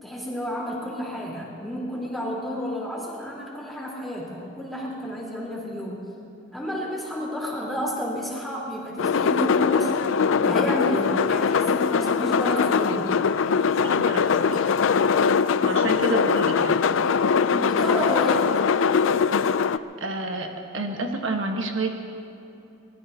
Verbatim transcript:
تحس ان هو عمل كل حاجه، ممكن يجي على الظهر ولا العصر عمل كل حاجه في حياته، كل حاجه كان عايز يعملها في اليوم. اما اللي بيصحى متاخر ده اصلا بيصحى بيبقى هيعمل آه، للأسف أنا ما عنديش هواية